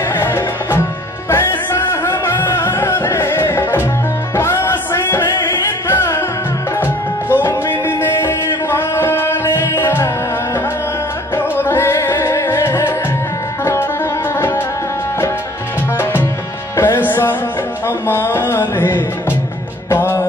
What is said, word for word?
हमारे